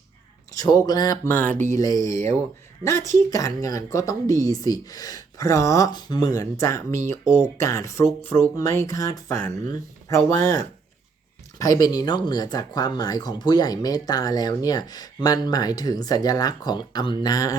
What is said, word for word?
โชคลาภมาดีแล้วหน้าที่การงานก็ต้องดีสิเพราะเหมือนจะมีโอกาสฟลุกฟลุกไม่คาดฝันเพราะว่าไพ่ใบนี้นอกเหนือจากความหมายของผู้ใหญ่เมตตาแล้วเนี่ยมันหมายถึงสัญลักษณ์ของอำนาจ